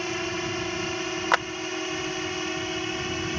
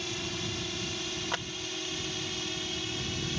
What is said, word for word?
(no speech)